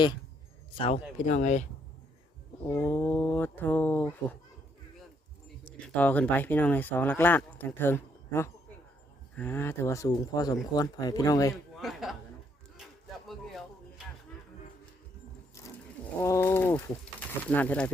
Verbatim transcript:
เสาพี่น้องเลยโอ้โธ่ต่อขึ้นไปพี่น้องเลยสองหลักล้านจังเทิงเนาะอ่าถือว่าสูงพอสมควรพอพี่น้องเลยโอ้ขนาดเท่าไร